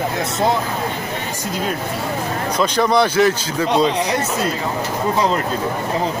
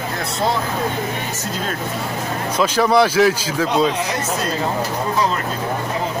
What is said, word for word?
É só se divertir. Só chamar a gente depois. Ah, aí sim. Por favor, querido.